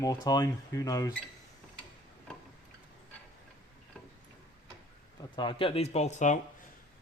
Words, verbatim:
more time, who knows. But uh, get these bolts out.